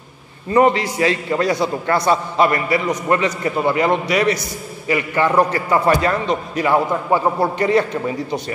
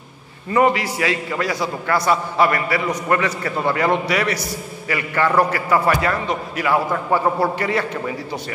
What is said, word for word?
No dice ahí que vayas a tu casa a vender los muebles que todavía los debes, el carro que está fallando y las otras cuatro porquerías que bendito sea.